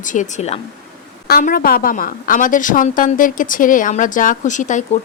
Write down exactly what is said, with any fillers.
বুঝিয়েছিলাম। আমরা বাবা মা, আমাদের সন্তানদেরকে ছেড়ে আমরা যা খুশি তাই করতে